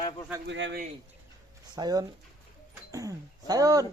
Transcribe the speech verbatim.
পোশাক বিখাবি সায়ন সায়ন